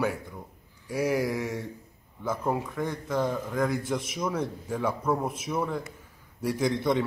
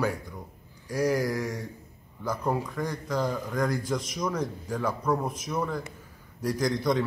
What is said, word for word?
metro è la concreta realizzazione della promozione dei territori